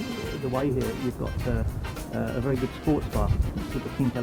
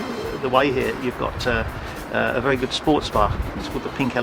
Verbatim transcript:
the way here you've got uh, uh, a very good sports bar. It's called the Pink